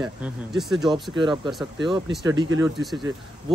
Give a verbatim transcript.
है, जिससे job secure आप कर सकते हो अपनी स्टडी के लिए और जिससे वो